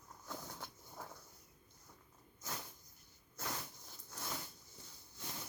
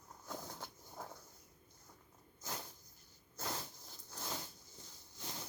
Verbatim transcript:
(no speech)